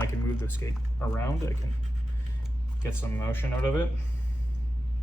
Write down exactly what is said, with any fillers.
I can move the skate around, I can get some motion out of it.